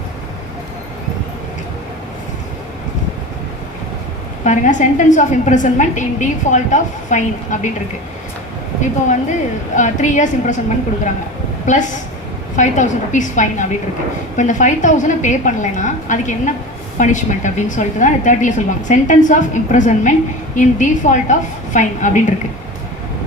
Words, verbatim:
பாருங்கள், sentence of imprisonment in default of fine அப்படின்னு இருக்கு. இப்போ வந்து த்ரீ இயர்ஸ் இம்ப்ரிசன்மெண்ட் கொடுக்குறாங்க plus five thousand rupees fine அப்படின்னு இருக்கு. இப்போ இந்த ஃபைவ் தௌசண்டை பே பண்ணலைன்னா அதுக்கு என்ன பனிஷ்மெண்ட் அப்படின்னு சொல்லிட்டு தான் தேர்ட்டியில் சொல்லுவாங்க. Sentence of imprisonment in default of fine அப்படின்னு இருக்கு.